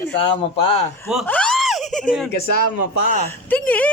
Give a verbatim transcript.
Kasama pa. Ay! Kasama pa. Tingin!